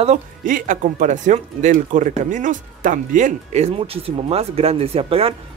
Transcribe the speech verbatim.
y a comparación del correcaminos también es muchísimo más grande. Se apegan